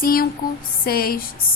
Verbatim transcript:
cinco, seis,